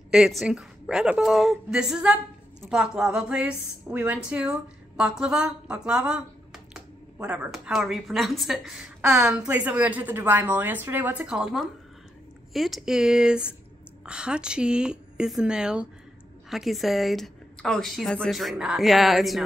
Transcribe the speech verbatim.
It's incredible. This is that baklava place we went to. Baklava? Baklava? Whatever. However you pronounce it. Um, place that we went to at the Dubai Mall yesterday. What's it called, Mom? It is Hachi Ismail Hakizaid. Oh, she's As butchering if, that. Yeah, it's know.